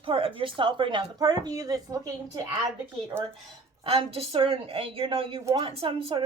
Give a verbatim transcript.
part of yourself right now, the part of you that's looking to advocate or um, discern, uh, you know, you want some sort of